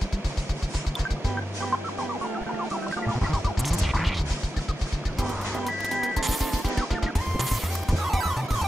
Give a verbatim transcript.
(no speech)